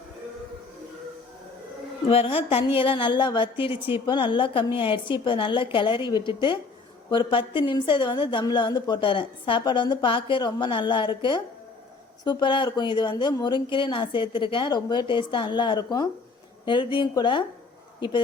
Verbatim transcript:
பாருங்க தண்ணியெல்லாம் நல்லா வத்திடுச்சு. இப்போ நல்லா கம்மியாயிடுச்சு. இப்போ நல்லா கிளறி விட்டுட்டு ஒரு பத்து நிமிஷம் இதை வந்து தம்மில் வந்து போட்டுறேன். சாப்பாடு வந்து பார்க்க ரொம்ப நல்லா இருக்குது, சூப்பராக இருக்கும். இது வந்து முருங்கீரை நான் சேர்த்துருக்கேன், ரொம்பவே டேஸ்ட்டாக நல்லா இருக்கும், ஹெல்த்தியும் கூட. இப்போ